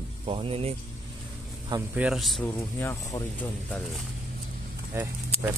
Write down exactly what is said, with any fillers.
Pohon ini hampir seluruhnya horizontal. Eh, per